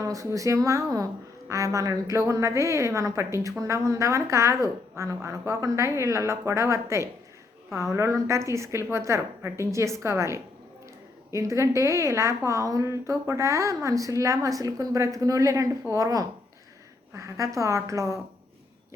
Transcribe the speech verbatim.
మనం చూసేమ్మా మన ఇంట్లో ఉన్నది మనం పట్టించకుండా ఉందామని కాదు, మనం అనుకోకుండా ఇళ్ళల్లో కూడా వస్తాయి. పాములోళ్ళు ఉంటారు, తీసుకెళ్ళిపోతారు, పట్టించేసుకోవాలి. ఎందుకంటే ఇలా పాములతో కూడా మనుషుల్లా మసులుకుని బ్రతికిన వాళ్ళేనండి పూర్వం. బాగా తోటలో